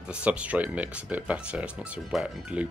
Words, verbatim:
the substrate mix a bit better. It's not so wet and gluey.